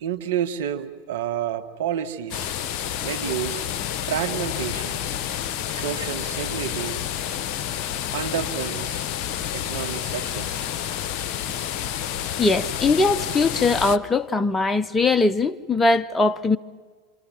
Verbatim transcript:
Inclusive uh, policies reduce fragmentation, social security, underpin economic success. Yes, India's future outlook combines realism with optimism.